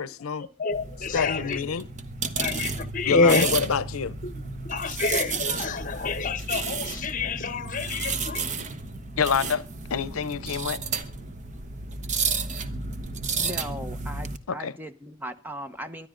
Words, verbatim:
personal study and reading. Yolanda, yeah. What about you? Yolanda, anything you came with? No, I okay. I did not. Um, I mean.